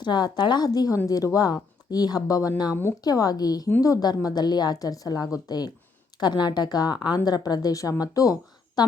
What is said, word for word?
ತಳಹದಿ ಹೊಂದಿರುವ ಈ ಹಬ್ಬವನ್ನು ಮುಖ್ಯವಾಗಿ ಹಿಂದೂ ಧರ್ಮದಲ್ಲಿ ಆಚರಿಸಲಾಗುತ್ತೆ. ಕರ್ನಾಟಕ, ಆಂಧ್ರ ಪ್ರದೇಶ ಮತ್ತು